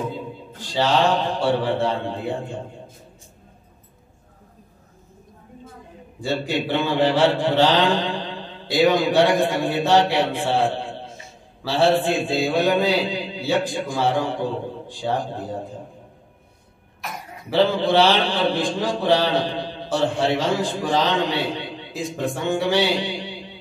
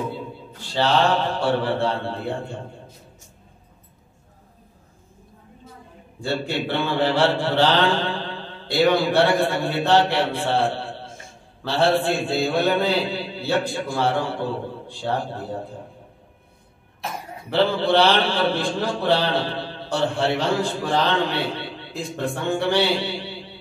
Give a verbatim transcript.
शाप और वरदान दिया था, जबकि ब्रह्म वैवर्त पुराण एवं गर्ग संहिता के अनुसार महर्षि देवल ने यक्ष कुमारों को शाप दिया था। ब्रह्म पुराण और विष्णु पुराण और हरिवंश पुराण में इस प्रसंग में